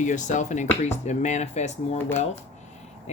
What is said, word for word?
yourself and increase and manifest more wealth.